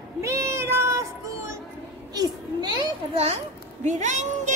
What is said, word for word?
मेरा स्कूल, इसमें रंग बिरंगे